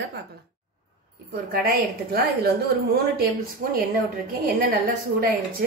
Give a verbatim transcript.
பார்க்கலாம். இப்போ ஒரு கடாய் எடுத்துக்கலாம். இதில் வந்து ஒரு மூணு டேபிள் ஸ்பூன் எண்ணெய் விட்டுருக்கேன். எண்ணெய் நல்லா சூடாயிருச்சு.